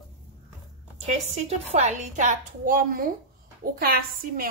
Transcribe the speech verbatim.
Que si toutefois li ta trois mou ou ka si